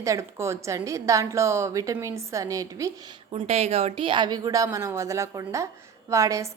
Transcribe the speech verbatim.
తడుపుకోవచ్చండి. దాంట్లో విటమిన్స్ అనేటివి ఉంటాయి కాబట్టి అవి కూడా మనం వదలకుండా వాడేసు